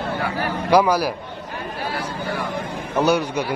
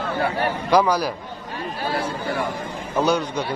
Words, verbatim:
كم عليه؟ الله يرزقك.